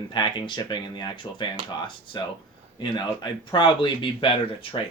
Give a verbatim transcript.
packing, shipping, and the actual fan cost. So, you know, I'd probably be better to trade